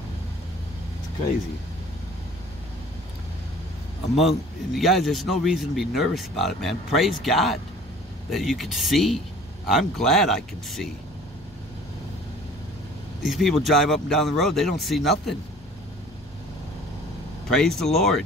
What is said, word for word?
It's crazy. Among you guys, there's no reason to be nervous about it, man. Praise God that you can see. I'm glad I can see. These people drive up and down the road, they don't see nothing. Praise the Lord.